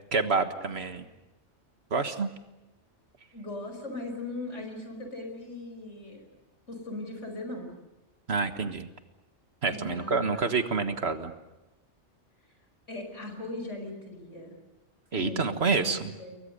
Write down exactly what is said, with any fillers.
Kebab também. Gosta? Gosto, mas não- a gente nunca teve costume de fazer, não. Ah, entendi. É, também nunca, nunca vi comendo em casa. É arroz de alitria. É Eita, não conheço. delícia.